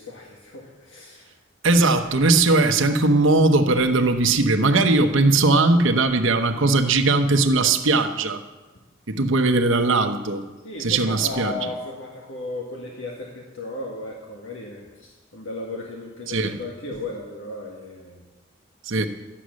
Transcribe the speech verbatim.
Esatto, un S O S è anche un modo per renderlo visibile. Magari io penso anche, Davide, a una cosa gigante sulla spiaggia che tu puoi vedere dall'alto, sì, se c'è una spiaggia. Con, con le pietre che trovo, ecco, magari è un bel lavoro che mi piace sì. anche io, però è... Sì.